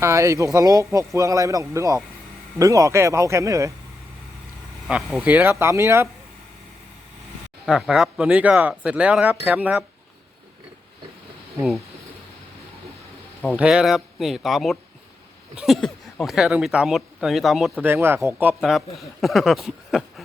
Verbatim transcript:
ไอ้ส่งสโลกพวกเฟืองอะไรไม่ต้องดึงออกดึงออกแค่เผาแคมไม่เลยอ่ะโอเคนะครับตามนี้นะครับอ่ะนะครับตัวนี้ก็เสร็จแล้วนะครับแคมนะครับอืมของแท้นะครับนี่ตามดของแท้ต้องมีตามดต้องมีตามดแสดงว่าของก๊อปนะครับ